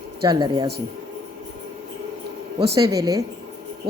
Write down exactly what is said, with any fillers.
ਚੱਲ ਰਿਹਾ ਸੀ। ਉਸੇ ਵੇਲੇ